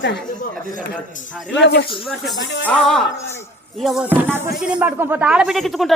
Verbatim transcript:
ఇక పోతా నా కుర్చీని పట్టుకొని పోతా ఆడబిడ్డకి ఇచ్చుకుంటా.